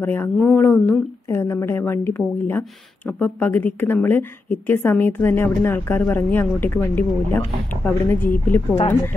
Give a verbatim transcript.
പറയുക അങ്ങോളമൊന്നും നമ്മുടെ വണ്ടി പോകില്ല. അപ്പോൾ പകുതിക്ക് നമ്മൾ എത്തിയ സമയത്ത് തന്നെ അവിടുന്ന് ആൾക്കാർ പറഞ്ഞ് അങ്ങോട്ടേക്ക് വണ്ടി പോകില്ല, അപ്പോൾ അവിടുന്ന് ജീപ്പിൽ പോകണം.